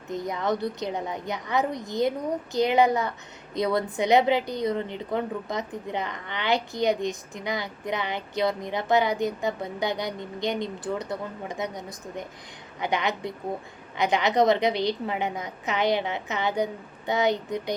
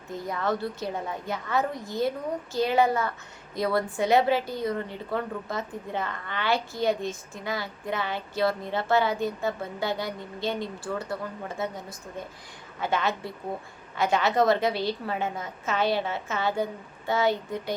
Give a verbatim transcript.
ಯಾವುದು ಕೇಳಲ್ಲ, ಯಾರು ಏನೂ ಕೇಳಲ್ಲ. ಒಂದು ಸೆಲೆಬ್ರಿಟಿ ಇವ್ರನ್ನ ಹಿಡ್ಕೊಂಡು ರುಬ್ಬಾಕ್ತಿದ್ದೀರಾ, ಹಾಕಿ ಅದು ಎಷ್ಟು ದಿನ ಹಾಕ್ತೀರಾ ಹಾಕಿ. ಅವ್ರು ನಿರಪರಾಧಿ ಅಂತ ಬಂದಾಗ ನಿಮಗೆ ನಿಮ್ಮ ಜೋಡು ತೊಗೊಂಡು ಹೊಡೆದಂಗೆ ಅನ್ನಿಸ್ತದೆ. ಅದಾಗಬೇಕು, ಅದಾಗೋವರೆಗೆ ವೆಯ್ಟ್ ಮಾಡೋಣ, ಕಾಯೋಣ. ಕಾದಂಥ ಇದು ಟೈಮ್